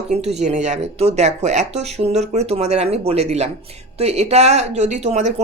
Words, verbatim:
কিন্তু জেনে যাবে। তো দেখো এত সুন্দর করে তোমাদের আমি বলে দিলাম। তো এটা যদি তোমাদের